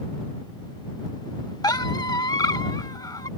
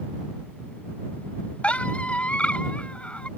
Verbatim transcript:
(no speech)